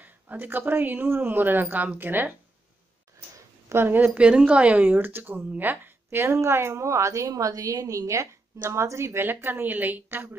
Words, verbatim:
அதுக்கப்புறம் இன்னொரு முறை நான் காமிக்கிறேன் பாருங்க. இந்த பெருங்காயம் எடுத்துக்கோங்க. பெருங்காயமும் அதே மாதிரியே நீங்க இந்த மாதிரி விளக்கெண்ணெயை லைட்டா